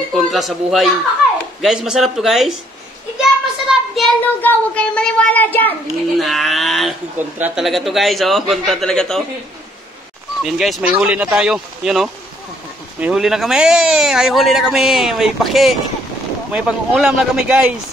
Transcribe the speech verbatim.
Kontra sa buhay. Guys, masarap to guys. Hindi masarap. Diyan lugaw. Huwag kayo maniwala dyan. Nah, kontra talaga to guys. Oh, kontra talaga to. Then guys, may huli na tayo. Yun oh. May huli na kami. May huli na kami. May paki. May pang-ulam na kami guys.